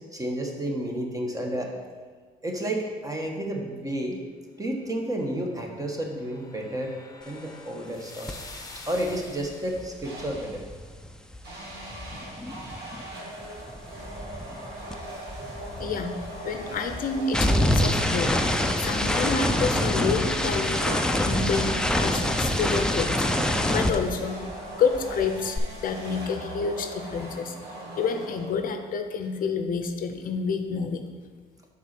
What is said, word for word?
changes the many things, and uh, it's like I agree the way. Do you think the new actors are doing better than the older stars, or it is just that scripts are better? Yeah, but I think it means of both. Some new actors are really talented and bring passions to their roles, but also good scripts that make a huge differences. Even a good actor can feel wasted in weak movie.